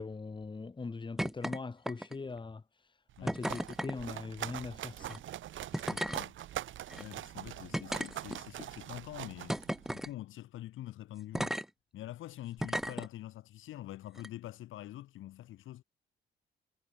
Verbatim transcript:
on, on devient totalement accroché à, à ChatGPT, on n'arrive rien à faire ça. C'est tentant, mais du coup on tire pas du tout notre épingle du jeu. Mais à la fois, si on n'utilise pas l'intelligence artificielle, on va être un peu dépassé par les autres qui vont faire quelque chose